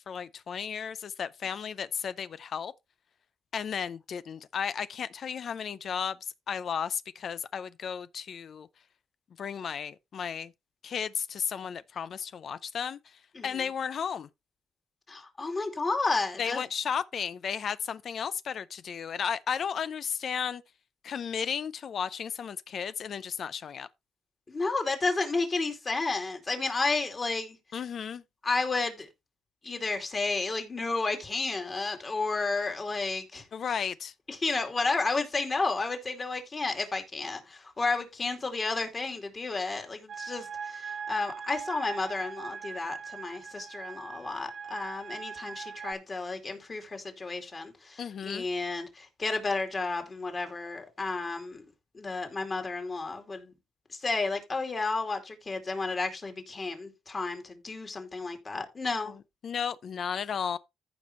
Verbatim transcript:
for like twenty years is that family that said they would help and then didn't. I, I can't tell you how many jobs I lost because I would go to bring my my kids to someone that promised to watch them mm-hmm. and they weren't home. Oh my God. They went shopping. They had something else better to do. And I, I don't understand committing to watching someone's kids and then just not showing up. No, that doesn't make any sense. I mean, I like, mm-hmm. I would either say like, no, I can't, or like, right. You know, whatever. I would say no. I would say no, I can't if I can't, or I would cancel the other thing to do it. Like, it's just, Um, I saw my mother-in-law do that to my sister-in-law a lot. Um, anytime she tried to like improve her situation mm-hmm. and get a better job and whatever, um, the my mother-in-law would say like, "Oh yeah, I'll watch your kids." And when it actually became time to do something like that, no, nope, not at all.